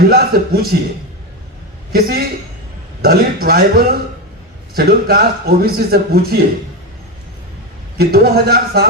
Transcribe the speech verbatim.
महिला से पूछिए, किसी दलित ट्राइबल शेड्यूल कास्ट ओबीसी से पूछिए कि दो हज़ार सात